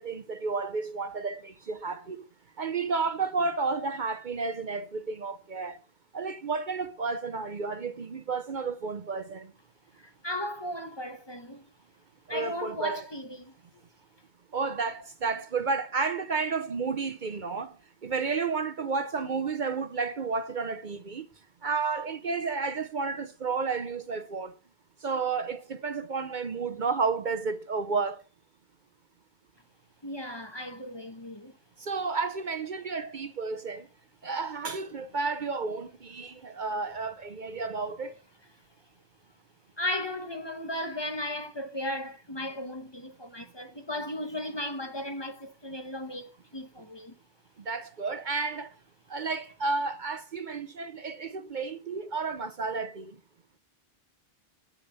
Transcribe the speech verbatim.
things that you always wanted that makes you happy. And we talked about all the happiness and everything. Okay, like what kind of person are you? Are you a T V person or a phone person? I'm a phone person. I Or a don't phone watch person? T V. Oh, that's that's good. But I'm the kind of moody thing, no. If I really wanted to watch some movies, I would like to watch it on a T V. Uh, in case I, I just wanted to scroll, I'll use my phone. So it depends upon my mood, no. How does it uh, work? Yeah, I do agree. So, as you mentioned, you're a tea person. Uh, have you prepared your own tea? Uh, have any idea about it? I don't remember when I have prepared my own tea for myself because usually my mother and my sister-in-law make tea for me. That's good. And uh, like uh, as you mentioned, it is a plain tea or a masala tea.